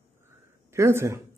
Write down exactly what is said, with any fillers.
ঠিক আছে।